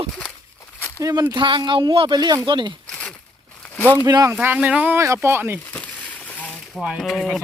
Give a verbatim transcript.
นี่มันทางเอางัวไปเลี้ยงตัวนี่เบิ้งพี่น้องทางน้อยๆเอาเปาะนี่ควาย